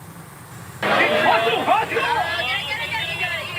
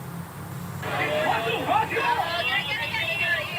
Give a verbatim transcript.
(no speech)